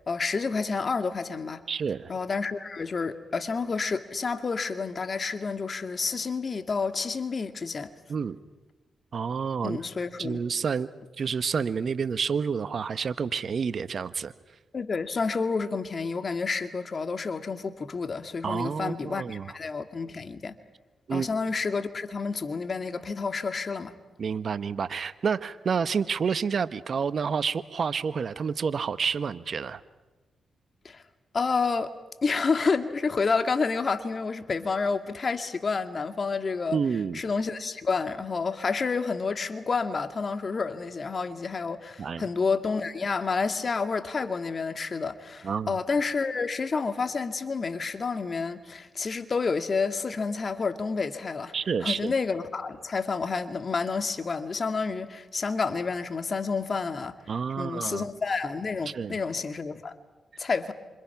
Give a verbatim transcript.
呃十几块钱，二十多块钱吧。是。然后但是就是呃，星巴克十新加坡的十个，你大概吃一顿就是四新币到七新币之间。嗯。哦，嗯，所以说就是算就是算你们那边的收入的话，还是要更便宜一点这样子。对对，算收入是更便宜。我感觉十个主要都是有政府补助的，所以说那个饭比外面哦。买的要更便宜一点。然后嗯，相当于十个就是他们组那边的一个配套设施了嘛。明白明白。那那性除了性价比高，那话说话说回来，他们做的好吃吗？你觉得？呃，就是回到了刚才那个话题，因为我是北方人，我不太习惯南方的这个嗯，吃东西的习惯，然后还是有很多吃不惯吧，汤汤水水的那些，然后以及还有来很多东南亚、马来西亚或者泰国那边的吃的。啊，呃，但是实际上我发现几乎每个食档里面其实都有一些四川菜或者东北菜了。我觉得是是那个的话，菜饭我还能蛮能习惯的，就相当于香港那边的什么三送饭啊、什么四啊，送饭啊那种那是。种形式的饭菜饭。